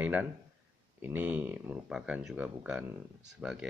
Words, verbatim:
mainan ini merupakan juga bukan sebagai